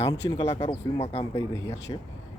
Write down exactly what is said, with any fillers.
નામચીન કલાકારો ફિલ્મમાં કામ કરી રહ્યા છે.